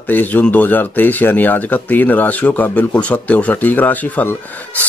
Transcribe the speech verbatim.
तेईस जून दो हजार तेईस यानी आज का तीन राशियों का बिल्कुल सत्य और सटीक राशिफल